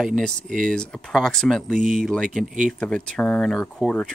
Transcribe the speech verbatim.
tightness is approximately like an eighth of a turn or a quarter